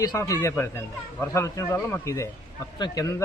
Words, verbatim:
ఈ సంవత్సరం ఇదే పరిస్థితి అండి. వర్షాలు వచ్చినప్పుడల్లా మాకు ఇదే మొత్తం కింద